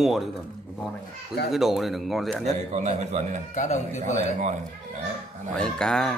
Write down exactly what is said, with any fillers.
mua đấy còn ngon này. Cái, cái đồ này là ngon dễ ăn nhất. Đấy, con này hơi chuẩn này. Cá đồng tuyệt vời này ngon này. Đấy, cá này. Mấy cá